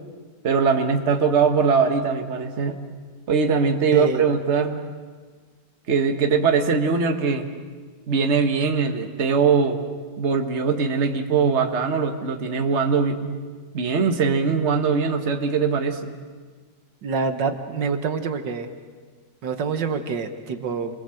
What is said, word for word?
pero la mina está tocado por la varita, a mi parecer. Oye, también te iba a Sí. preguntar, ¿qué, qué te parece el Junior que viene bien? El Teo volvió, tiene el equipo bacano, lo, lo tiene jugando bi- bien, se ven jugando bien, no sé a ti qué te parece. La verdad me gusta mucho porque me gusta mucho porque tipo